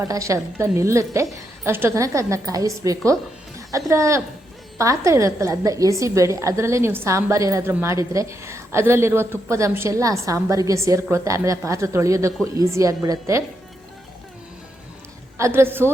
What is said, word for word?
ಪಟ ಶಬ್ದ ನಿಲ್ಲುತ್ತೆ. ಅಷ್ಟೋ ತನಕ ಅದನ್ನ ಕಾಯಿಸಬೇಕು. ಅದರ ಪಾತ್ರೆ ಇರುತ್ತಲ್ಲ ಅದನ್ನ ಎಸಿಬೇಡಿ. ಅದರಲ್ಲೇ ನೀವು ಸಾಂಬಾರು ಏನಾದರೂ ಮಾಡಿದರೆ ಅದರಲ್ಲಿರುವ ತುಪ್ಪದ ಅಂಶ ಎಲ್ಲ ಆ ಸಾಂಬಾರಿಗೆ ಸೇರ್ಕೊಳುತ್ತೆ. ಆಮೇಲೆ ಪಾತ್ರೆ ತೊಳೆಯೋದಕ್ಕೂ ಈಸಿ ಆಗಿಬಿಡುತ್ತೆ. ಅದರ ಸೋ